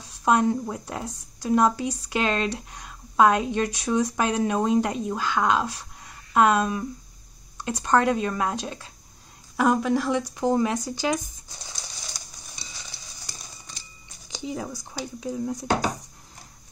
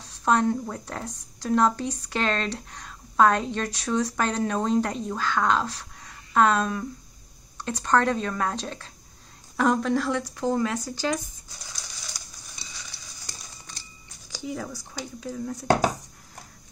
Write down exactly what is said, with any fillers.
fun with this. Do not be scared by your truth, by the knowing that you have. Um, it's part of your magic. Uh, but now let's pull messages. Okay, that was quite a bit of messages.